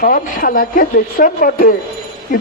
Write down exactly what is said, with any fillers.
সব শালাকে দেখছেন বটে,